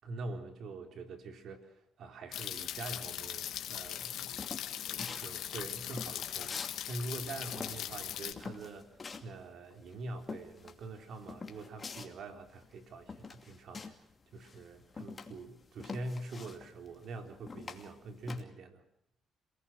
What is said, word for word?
那我们就觉得其实啊、呃、还是以家养猫咪呃就会更好一些。但如果家养猫咪的话，你觉得它的呃营养会能跟得上吗？如果它去野外的话，它可以找一些平常就是祖祖先吃过的食物，那样子会不会营养更均衡一点呢？